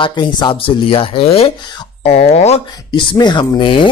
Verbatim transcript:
के हिसाब से लिया है और इसमें हमने